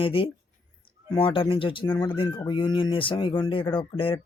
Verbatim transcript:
ఇది మోటార్ నుంచి వచ్చిందనమాట. దీనికి ఒక యూనియన్ వేస్తాం. ఇగోండి ఇక్కడ ఒక డైరెక్ట్